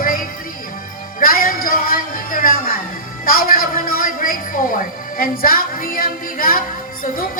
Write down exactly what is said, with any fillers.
Grade three, Ryan John Bicarangan. Tower of Hanoi, Grade four. And Zach Liam Bigap, Suduko